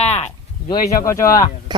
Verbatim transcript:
જોઈ શકો છો